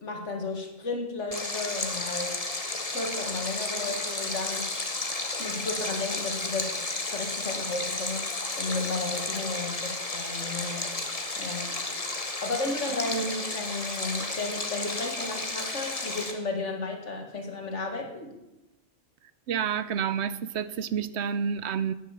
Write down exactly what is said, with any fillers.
mache dann so Sprintläufe und halt kurz auch mal längere Läufe und dann muss ich nur daran denken, dass ich wieder zur rechten Zeit nach Hause komme und mit meiner Routine und das ja. Aber wenn du dann dein, dein, dein Getränk gemacht hast, wie geht es denn bei dir dann weiter? Fängst du dann mit Arbeiten? Ja, genau. Meistens setze ich mich dann an